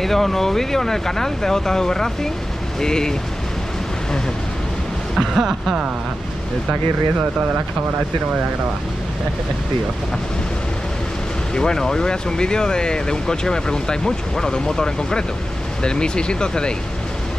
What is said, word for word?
Bienvenidos a un nuevo vídeo en el canal de J V Racing y... está aquí riendo detrás de la cámara, este no me voy a grabar. Tío. Y bueno, hoy voy a hacer un vídeo de, de un coche que me preguntáis mucho, bueno, de un motor en concreto, del mil seiscientos C D I.